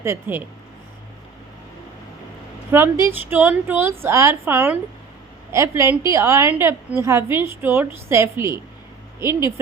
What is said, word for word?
थे। From these stone tools are found a plenty and have been stored safely in different